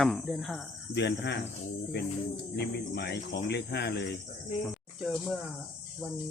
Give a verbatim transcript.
เดือนห้าเดือนห้าโอ้เป็นนิมิตหมายของเลขห้าเลยเจอเมื่อวัน